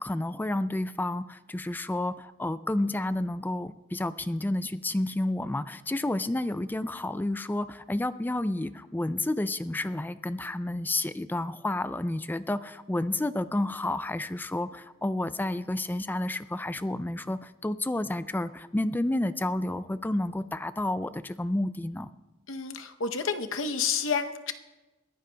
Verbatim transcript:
可能会让对方就是说，呃，更加的能够比较平静的去倾听我嘛。其实我现在有一点考虑说，哎，要不要以文字的形式来跟他们写一段话了。你觉得文字的更好，还是说，哦，我在一个闲暇的时刻，还是我们说都坐在这儿面对面的交流，会更能够达到我的这个目的呢？嗯，我觉得你可以先